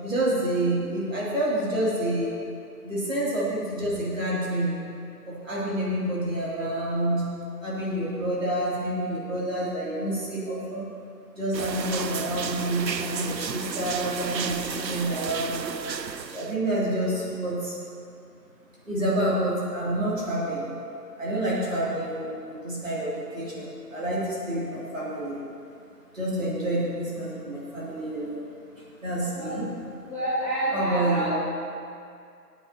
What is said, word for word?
It's just a, I felt it's just a, the sense of it is just a gathering of having everybody around, having your brothers, maybe your brothers that you don't see often, just having them around you, your sister, having your siblings around you. So I think that's just what it's about, but I'm not traveling. I don't like traveling on this kind of vacation. I like to stay with my family, just to enjoy the Christmas with my family. That's me. How about you?